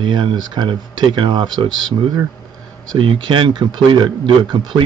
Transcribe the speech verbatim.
the end is kind of taken off, so it's smoother. So you can complete a do a complete